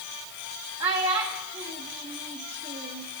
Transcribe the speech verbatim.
I actually need to